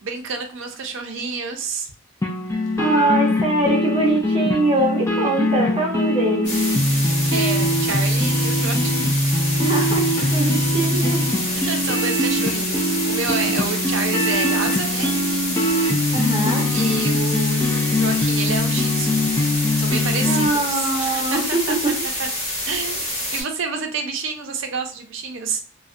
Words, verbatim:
brincando com meus cachorrinhos. Ai, sério, que bonitinho. Me conta, qual é o nome dele? É, o Charlie e o Jorge. Ai, que bonitinho. São dois cachorrinhos. O meu é, o Charles é Lhasa, né? Uhum. E o Joaquim, ele é um Shih Tzu. São bem parecidos. Oh. E você, você tem bichinhos? Você gosta de bichinhos?